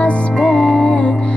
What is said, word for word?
spend